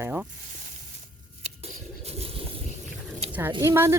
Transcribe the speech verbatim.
자, 이 마늘